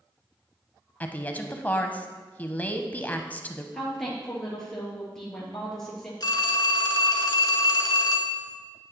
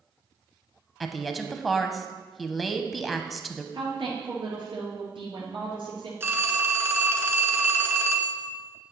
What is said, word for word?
At the edge of the forest, he laid the axe to the How thankful little Phil will be when all those exams